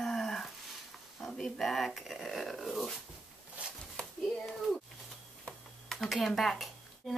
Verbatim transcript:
Uh, I'll be back. Ew. Ew. Okay, I'm back.